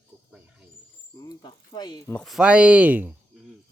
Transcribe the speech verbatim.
กบไปให้หมักไฟหมักไฟ